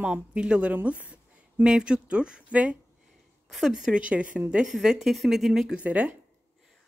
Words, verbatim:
Tamam, villalarımız mevcuttur ve kısa bir süre içerisinde size teslim edilmek üzere.